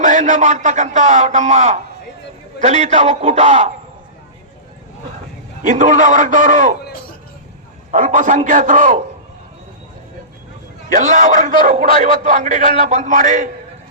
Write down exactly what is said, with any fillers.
ಮಹಿಂದ ಮಾಡ್ತಕ್ಕಂತ ನಮ್ಮ ದಲಿತ ಒಕ್ಕೂಟ, ಹಿಂದುಳಿದ ವರ್ಗದವರು, ಅಲ್ಪಸಂಖ್ಯಾತರು, ಎಲ್ಲಾ ವರ್ಗದವರು ಕೂಡ ಇವತ್ತು ಅಂಗಡಿಗಳನ್ನ ಬಂದ್ ಮಾಡಿ